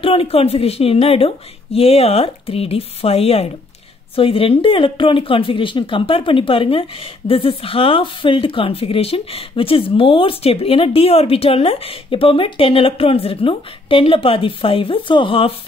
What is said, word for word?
electronic configuration என்ன ஆயிடும் A R three D five ஆயிடும் So, இது ரெண்டு electronic configuration compare பண்ணி பாருங்க this is half filled configuration which is more stable ஏன்னா d orbital ல எப்பவுமே ten electrons இருக்கணும் ten ல பாதி five so half